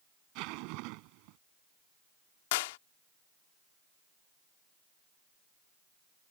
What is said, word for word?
(no speech)